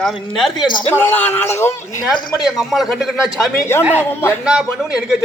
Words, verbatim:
இந்நேரத்துக்கு எங்க அம்மா நாடகம் இந்நேரத்துக்கு மட்டும் எங்க அம்மாவை கண்டுக்கிட்டா சாமி என்ன பண்ணுன்னு எனக்கு